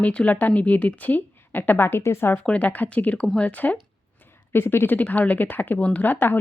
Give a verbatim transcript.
আমি চুলাটা নিভিয়ে দিচ্ছি, একটা বাটিতে সার্ভ করে দেখাচ্ছি কীরকম হয়েছে। রেসিপিটি যদি ভালো লেগে থাকে বন্ধুরা তাহলে